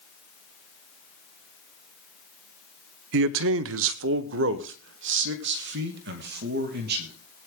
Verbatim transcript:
He attained his full growth, six feet and four inches.